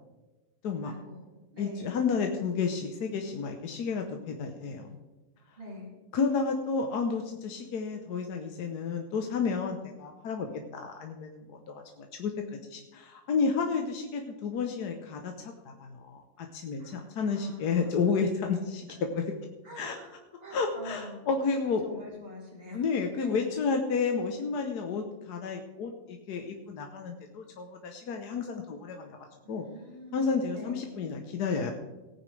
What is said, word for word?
또 막 일 주일에 한 달에 두 개씩 세 개씩 막 이렇게 시계가 또 배달이 돼요. 그러다가 또 '아 너 진짜 시계 더 이상 이제는 또 사면 내가 팔아 버리겠다.' 아니면은 뭐 '너가 정말 죽을 때까지 시' 아니 하루에도 시계를 두 번씩이나 이렇게 갈아차고 나가요. 아침에 차 차는 시계 오후에 차는 시계 뭐 이렇게. 어 그리고 정말 좋아하시네요. 네. 그리고 외출할 때 뭐 신발이나 옷 갈아입고 옷 이렇게 입고 나가는데도 저보다 시간이 항상 더 오래 걸려 가지고 항상 제가 삼십 분이나 기다려요.